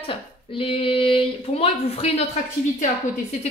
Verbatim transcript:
Les... Pour moi, vous ferez une autre activité à côté. C'était